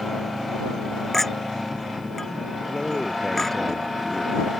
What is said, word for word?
Hello, Fairy Tale.